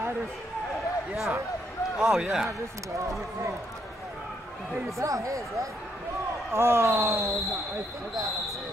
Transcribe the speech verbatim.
Yeah. Oh, yeah. It's not his, right? Oh, I think that's it.